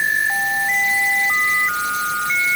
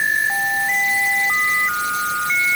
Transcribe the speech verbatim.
(no speech)